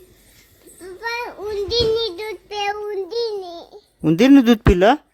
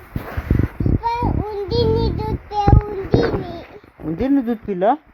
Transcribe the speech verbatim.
उंदीरने दूध पिलं. उंदीरने दूध पिलं